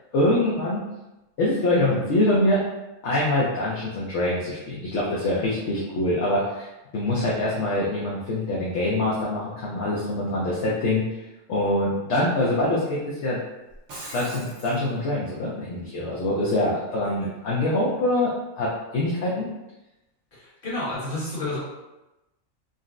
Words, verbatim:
Irgendwann ist es, glaube ich, noch 'n Ziel von mir, einmal Dungeons& and Dragons zu spielen. Ich glaube, das wäre richtig cool, aber du musst halt erst mal jemanden finden, der den Game Master machen kann, alles drum und dran, das Setting. Und dann also, Baldur's Gate ist ja Dungeons Dungeons& and Dragons, oder? Wenn ich mich nicht irre. Also, ist ja dran angehaucht oder hat Ähnlichkeiten? Genau, also, das ist sogar das